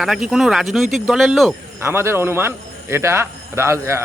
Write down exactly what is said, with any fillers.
তারা কি কোনো রাজনৈতিক দলের লোক? আমাদের অনুমান এটা